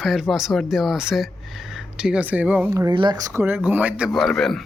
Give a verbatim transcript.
ওয়াইফাইয়ের password দেওয়া আছে, ঠিক আছে, এবং রিল্যাক্স করে ঘুমাইতে পারবেন।